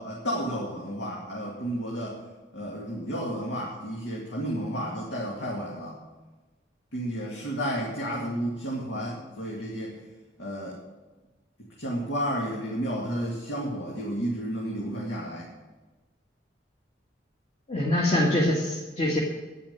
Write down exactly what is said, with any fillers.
呃道教文化，还有中国的呃儒教文化一些传统文化都带到泰国来了，并且世代家族相传，所以这些呃像关二爷这个庙，它的香火就一直能流传下来。嗯，那像这些这些